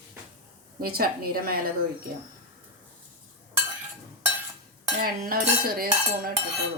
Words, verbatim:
ഈ ചട്നിയുടെ മേലെ ഒഴിക്കുക. എണ്ണ ഒരു ചെറിയ സ്പൂൺ ഇട്ടിട്ടുള്ളൂ.